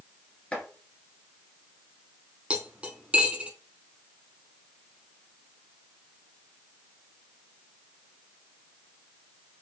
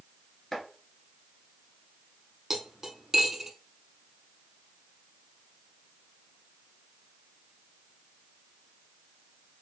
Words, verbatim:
(no speech)